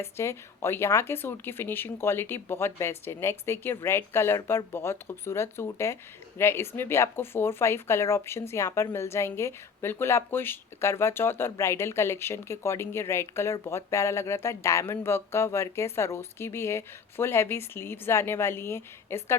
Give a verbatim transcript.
Best है और यहाँ के सूट की फिनिशिंग क्वालिटी बहुत बेस्ट है। नेक्स्ट देखिए रेड कलर पर बहुत खूबसूरत सूट है। इसमें भी आपको फोर फाइव कलर ऑप्शंस यहाँ पर मिल जाएंगे। बिल्कुल आपको करवा चौथ और ब्राइडल कलेक्शन के अकॉर्डिंग ये रेड कलर बहुत प्यारा लग रहा था। डायमंड वर्क का वर्क है, सरोस्की भी है, फुल हैवी स्लीव्स आने वाली हैं। इसका